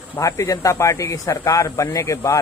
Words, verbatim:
Bharatiya Janata party की सरकार बनने के बाद